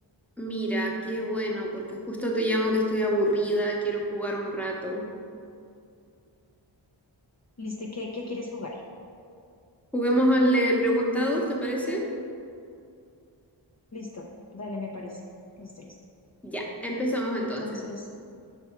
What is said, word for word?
Mira, qué bueno, porque justo te llamo que estoy aburrida, quiero jugar un rato. ¿Viste qué, qué quieres jugar? Juguemos al de preguntados, ¿te parece? Listo, dale, me parece. Listo, listo. Ya, empezamos entonces. Entonces,